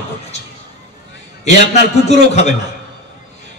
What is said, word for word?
করেছে। এ আপনার কুকুরও খাবে না,